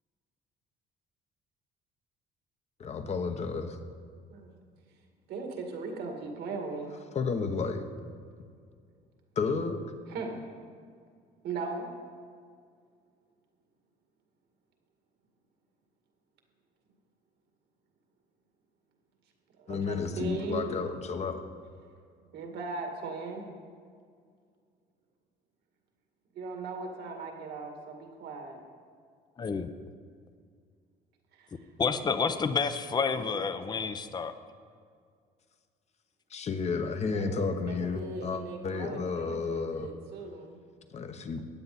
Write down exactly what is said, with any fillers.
I apologize. Didn't catch a Rico keep playing with me. Fuck, I look like Thug? Hmm. No. A minute, Steve. Block out. Chill out. Goodbye, twin. You don't know what time I get off, so be quiet. Hey. What's the What's the best flavor at Wingstop? Shit, he ain't talking to you. Uh, they, uh, man, she